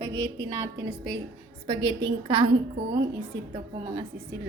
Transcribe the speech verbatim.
spaghetti natin, spaghetti kangkong. Is ito po mga sisil.